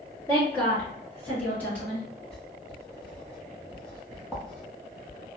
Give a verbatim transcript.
"Thank God," said the old gentleman.